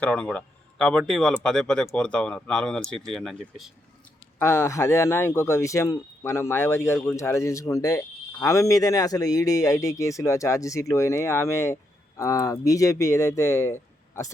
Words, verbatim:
తీసుకురావడం కూడా. కాబట్టి వాళ్ళు పదే పదే కోరుతా ఉన్నారు నాలుగు వందల సీట్లు ఇవ్వండి అని చెప్పేసి. అదే అన్న, ఇంకొక విషయం మనం మాయావతి గారి గురించి ఆలోచించుకుంటే ఆమె మీదనే అసలు ఈడీ ఐటీ కేసులు ఆ ఛార్జ్ షీట్లు పోయినాయి. ఆమె బీజేపీ ఏదైతే